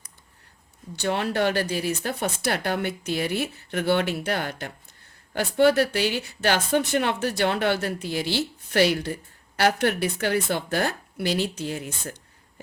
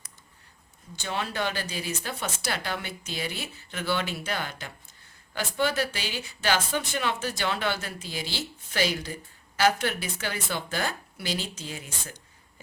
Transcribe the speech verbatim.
John Dalton theory is the first atomic theory regarding the atom. As per the theory, the assumption of the John Dalton theory failed after discoveries of the many theories.